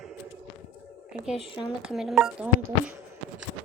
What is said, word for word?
Arkadaşlar şu anda kameramız dondu.